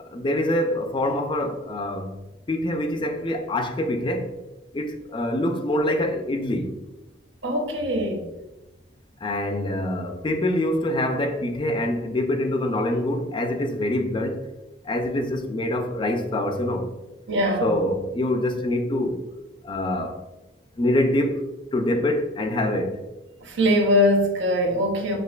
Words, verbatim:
there is a form of a uh, pithe which is actually ashke pithe. It uh, looks more like a idli, Okay. and uh, people used to have that pithe and dip it into the nolen good as it is very blunt, as it is just made of rice flours, you know. Yeah. So you just need to uh, need a dip to dip it and have it. Flavors, good. Okay.